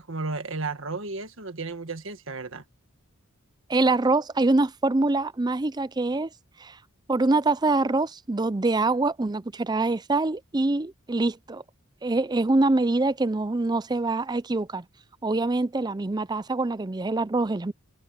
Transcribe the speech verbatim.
como lo- el arroz y eso no tiene mucha ciencia, ¿verdad? El arroz, hay una fórmula mágica que es por una taza de arroz, dos de agua, una cucharada de sal y listo. E- Es una medida que no, no se va a equivocar. Obviamente la misma taza con la que mides el arroz es la